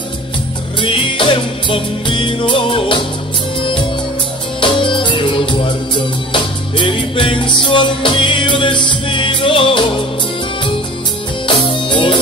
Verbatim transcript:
ride un bambino, io lo guardo e ripenso al mio destino.